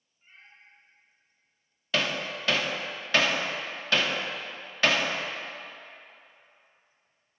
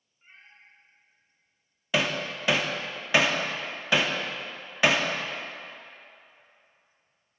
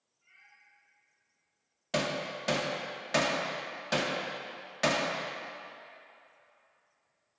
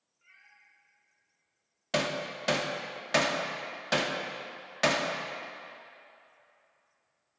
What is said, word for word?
(no speech)